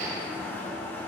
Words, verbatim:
(no speech)